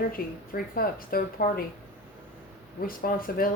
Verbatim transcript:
Energy, three cups, third party, responsibility.